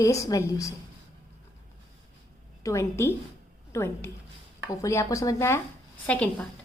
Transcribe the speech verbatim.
Base value से twenty twenty. Hopefully आपको समझ में आया। Second part,